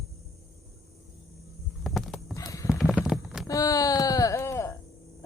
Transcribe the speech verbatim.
Uh,